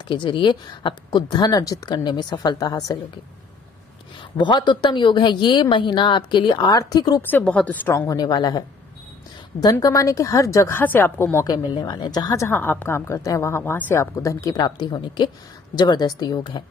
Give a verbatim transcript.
के जरिए आपको धन अर्जित करने में सफलता हासिल होगी। बहुत उत्तम योग है। ये महीना आपके लिए आर्थिक रूप से बहुत स्ट्रांग होने वाला है। धन कमाने के हर जगह से आपको मौके मिलने वाले हैं। जहां जहां आप काम करते हैं वहां वहां से आपको धन की प्राप्ति होने के जबरदस्त योग है।